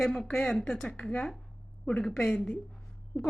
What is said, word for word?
ముక్క ఎంత చక్కగా ఉడికిపోయింది. ఇంకో